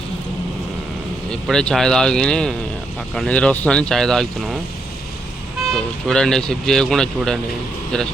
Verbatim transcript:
ఇప్పుడే ఛాయ్ తాగి అక్కడ నిద్ర వస్తుందని ఛాయ్ తాగుతున్నాం. సో చూడండి, సిప్ చేయకుండా చూడండి. జర